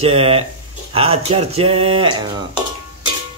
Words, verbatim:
C, hajar C.